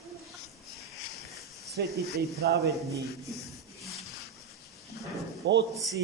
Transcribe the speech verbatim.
Svätý pravedný Otci